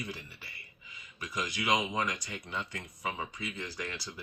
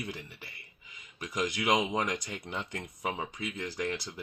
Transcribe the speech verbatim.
it in the day, because you don't want to take nothing from a previous day into the